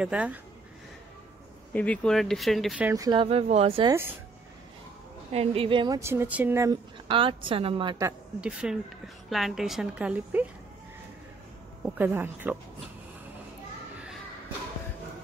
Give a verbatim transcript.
Ada. Maybe kura different different flower vases and ivemo chinna chinna arts anamata different plantation kalipi oka dantlo.